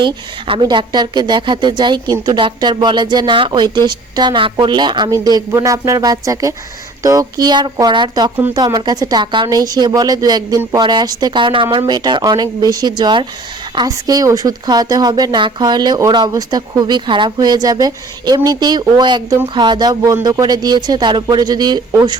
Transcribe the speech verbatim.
আমি ডাক্তারকে দেখাতে যাই, কিন্তু ডাক্তার বলে যে না, ওই টেস্টটা না করলে আমি দেখবো না আপনার বাচ্চাকে। তো কি আর করার, তখন তো আমার কাছে টাকাও নেই। সে বলে দু একদিন পরে আসতে, কারণ আমার মেয়েটার অনেক বেশি জ্বর, আজকেই ওষুধ খাওয়াতে হবে, না খাওয়ালে ওর অবস্থা খুবই খারাপ হয়ে যাবে। এমনিতেই ও একদম খাওয়া দাওয়া বন্ধ করে দিয়েছে, তার উপরে যদি ওষুধ